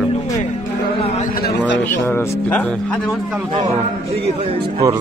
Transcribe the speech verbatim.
Ma jeszcze raz pytaj. Sport